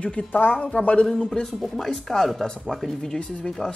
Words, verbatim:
vídeo que tá trabalhando num preço um pouco mais caro, tá? Essa placa de vídeo aí vocês veem que ela